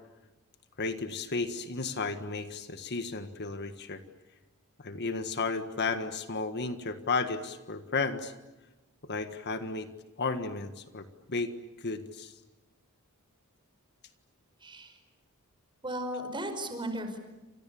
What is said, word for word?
Creative space inside makes the season feel richer. I've even started planning small winter projects for friends, like handmade ornaments or baked goods. Well, that's wonderful.